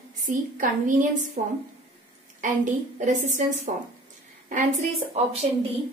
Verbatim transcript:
C. Convenience form, and D. Resistance form. Answer is option D.